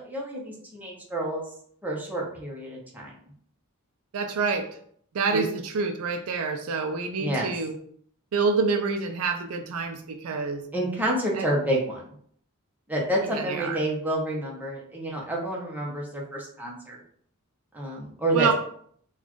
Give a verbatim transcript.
You only have these teenage girls for a short period of time. That's right. That is the truth right there. So we need Yes. to build the memories and have the good times because And concerts I, are a big one. That that's a yeah, they memory are. they will remember. You know, everyone remembers their first concert. Um, or that Well,